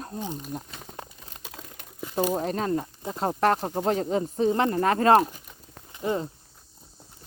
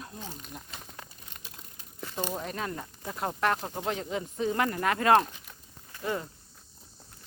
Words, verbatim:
ห่วงน่ะโตไอ้นั่นน่ะก็เข้าตาเขาก็บ่อยากเอิ้นซื้อมันน่ะนะพี่น้องเออ